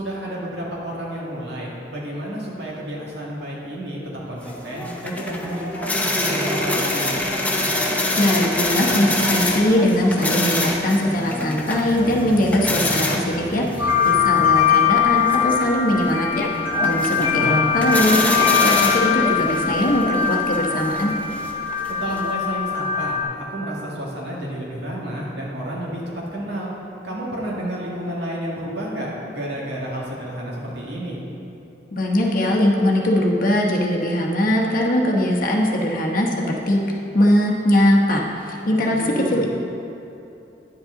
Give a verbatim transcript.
Sudah ada beberapa orang yang mulai, bagaimana supaya kebiasaan baik ini tetap konsisten dan tidak Nah, tetap antisipasi dengan saling menjelaskan secara santai dan menjaga suasana positif ya. Misal lewat candaan atau saling menyemangati ya. Mau seperti ulang tahun, itu juga bisa ya memperkuat kebersamaan. Setelah mulai saling sapa, aku merasa suasana jadi lebih ramah dan orang lebih cepat kenal. Kamu pernah dengar lingkungan lain yang berubah nggak gara-gara hal sederhana seperti ini? Banyak ya, lingkungan itu berubah jadi lebih hangat karena kebiasaan sederhana seperti menyapa. Interaksi kecil